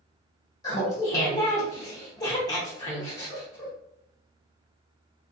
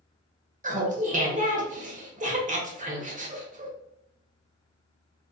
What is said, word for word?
Oh, yeah, that that that's funny.